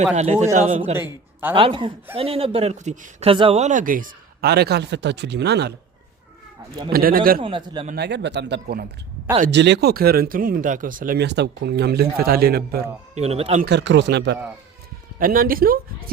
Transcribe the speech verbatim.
አልኩ እኔ ነበር ያልኩት። ከዛ በኋላ ጋይስ አረ ካልፈታችሁልኝ ምናምን አለ። እንደ ነገር እውነት ለመናገር በጣም ጠብቆ ነበር። አ እጅ ላይ እኮ ከር እንትኑ ምን እንዳከው ስለሚያስታውቁ ነው እኛም ልንፈታል ነበር። የሆነ በጣም ከርክሮት ነበር እና እንዴት ነው